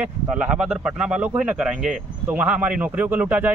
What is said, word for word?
तो इलाहाबाद और पटना वालों को ही न कराएंगे, तो वहाँ हमारी नौकरियों को लूटा जाए।